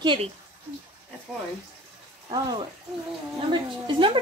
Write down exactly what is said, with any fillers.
Kitty. That's one. Oh, number two. Is number